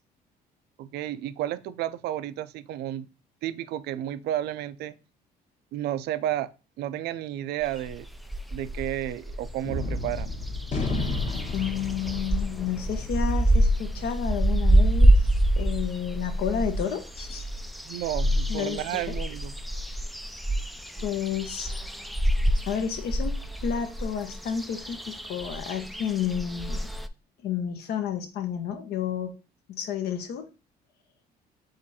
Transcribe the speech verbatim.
Ok, ¿y cuál es tu plato favorito así como un típico que muy probablemente no sepa, no tenga ni idea de, de qué o cómo lo preparan? Mm, no sé si has escuchado alguna vez eh, la cola de toro. No, ¿Lo por nada del mundo. Pues, a ver, es, es un plato bastante típico aquí en mi, en mi zona de España, ¿no? Yo soy del sur